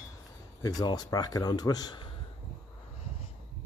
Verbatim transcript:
exhaust bracket onto it.